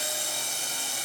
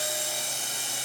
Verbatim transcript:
(no speech)